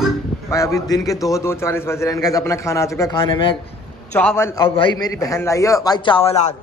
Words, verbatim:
भाई अभी दिन के दो दो चालीस बज रहे हैं। इनका अपना खाना आ चुका है। खाने में चावल और भाई मेरी बहन लाई है भाई चावल आज